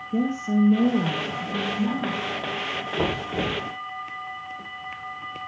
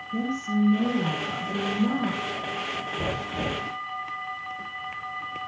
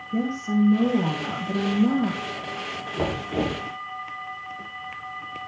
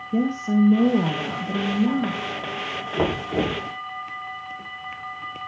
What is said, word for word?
Yes, I know, Lila, but I'm not.